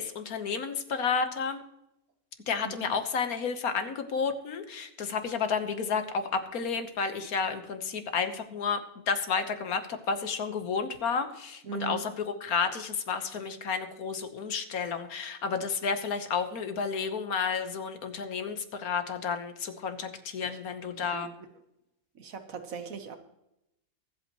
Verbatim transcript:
ist Unternehmensberater. Der hatte mir auch seine Hilfe angeboten. Das habe ich aber dann, wie gesagt, auch abgelehnt, weil ich ja im Prinzip einfach nur das weitergemacht habe, was ich schon gewohnt war. Und Mhm. außer Bürokratisches war es für mich keine große Umstellung. Aber das wäre vielleicht auch eine Überlegung, mal so einen Unternehmensberater dann zu kontaktieren, wenn du da Ich habe tatsächlich